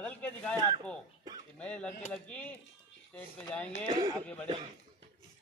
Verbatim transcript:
बदल के दिखाया आपको कि मेरे लड़के लड़की स्टेज पे जाएंगे, आगे बढ़ेंगे।